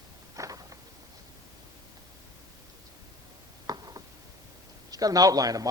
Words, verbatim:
It's got an outline of